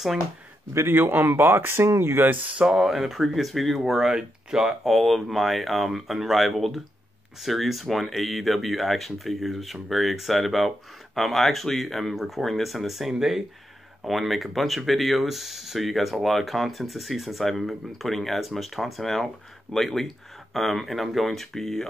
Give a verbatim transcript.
wrestling video unboxing. You guys saw in the previous video where I got all of my um, Unrivaled Series one A E W action figures, which I'm very excited about. Um, I actually am recording this on the same day. I want to make a bunch of videos so you guys have a lot of content to see, since I haven't been putting as much content out lately. Um, and I'm going to be